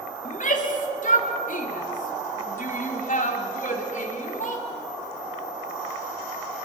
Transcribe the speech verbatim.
Mister Penis, do you have good aim?